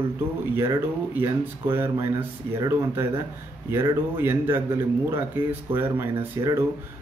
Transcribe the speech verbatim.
To ಎರಡು N square minus ಎರಡು ಅಂತ ಇದೆ. ಎರಡು ಎನ್ ಜಾಗದಲ್ಲಿ ಮೂರು ಹಾಕಿ ಸ್ಕ್ವೇರ್ ಮೈನಸ್ ಎರಡು